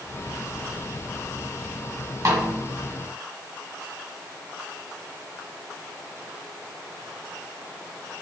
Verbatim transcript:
(no speech)